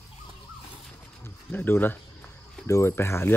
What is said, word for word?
ดูนะดูไปหา